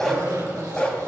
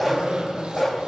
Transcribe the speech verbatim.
(no speech)